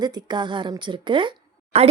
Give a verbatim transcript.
திக்காக ஆரம்பிச்சிருக்கு.